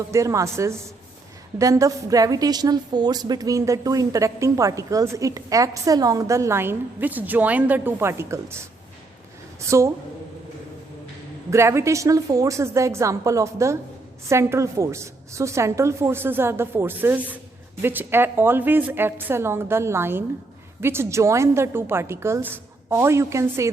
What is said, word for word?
of their masses, then the gravitational force between the two interacting particles, it acts along the line which join the two particles. So gravitational force is the example of the central force. So central forces are the forces which always acts along the line which join the two particles, or you can say